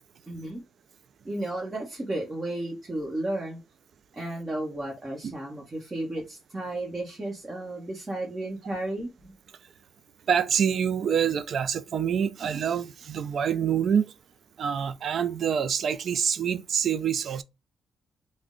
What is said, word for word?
Hmm. You know, that's a great way to learn. And uh, what are some of your favorite Thai dishes uh, beside green curry? Patsy U is a classic for me. I love the white noodles uh, and the slightly sweet savory sauce.